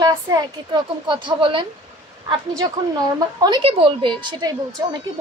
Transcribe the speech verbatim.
ক্লাসে এক এক রকম কথা বলেন, আপনি যখন নর্মাল, অনেকে বলবে, সেটাই বলছে, অনেকে